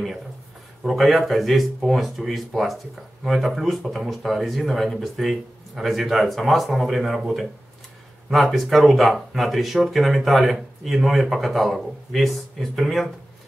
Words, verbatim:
миллиметров. Рукоятка здесь полностью из пластика. Но это плюс, потому что резиновые они быстрее разъедаются маслом во время работы. Надпись Коруда на трещотке на металле и номер по каталогу. Весь инструмент